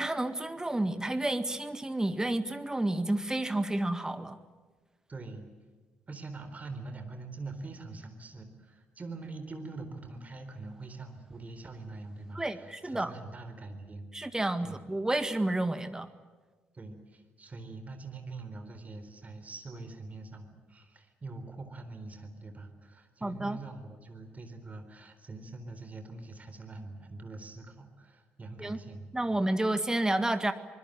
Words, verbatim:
他能尊重你，他愿意倾听你，愿意尊重你，已经非常非常好了。对，而且哪怕你们两个人真的非常相似，就那么一丢丢的不同，他也可能会像蝴蝶效应那样，对吧？对，是产生很的，大的改变。是这样子，对我我也是这么认为的。对，所以那今天跟你聊这些也是在思维层面上又扩宽了一层，对吧？就又好的，让我就是对这个人生的这些东西产生了很很多的思考，也很感行，谢你。那我们就先聊到这儿。